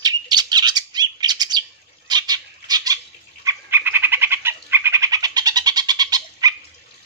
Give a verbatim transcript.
(no speech)